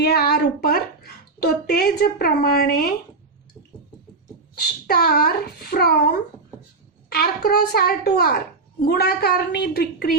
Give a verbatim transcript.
R ઉપર, તો તે જ પ્રમાણે star from R cross R two R ગુણાકારની દ્વિક્રિયા